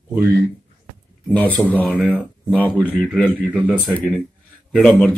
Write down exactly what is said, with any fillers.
कोई ना संविधान है ना कोई लीडर है, लीडरलैस है नहीं, जिहड़ा मर्जी